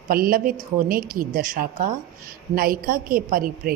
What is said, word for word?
पल्लवित होने की दशा का नायिका के परिप्रेक्ष्य